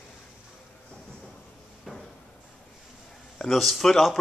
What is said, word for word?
And those foot operators